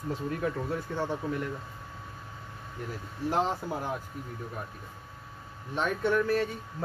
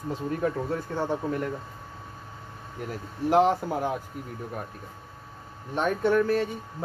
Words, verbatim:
मसूरी का ट्राउज़र इसके साथ आपको मिलेगा। ये ले जी, लास्ट हमारा आज की वीडियो का आर्टिकल लाइट कलर में है जी।